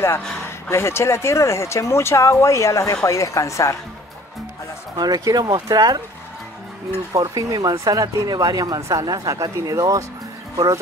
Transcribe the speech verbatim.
Les eché la tierra, les eché mucha agua y ya las dejo ahí descansar. Bueno, les quiero mostrar, por fin mi manzana tiene varias manzanas, acá tiene dos, por otro